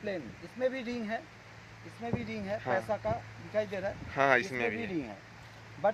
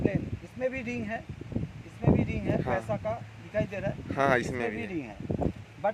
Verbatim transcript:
Plane, इसमें भी ring है, इसमें भी रिंग है, हाँ। पैसा का दिखाई दे रहा है, हाँ, इसमें भी रिंग है।